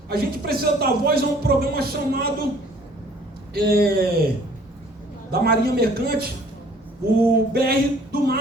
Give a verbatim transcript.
A gente precisa dar voz a um programa chamado é, da Marinha Mercante, o B R do Mar.